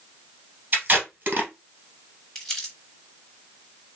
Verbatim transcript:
(no speech)